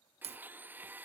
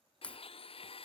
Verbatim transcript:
(no speech)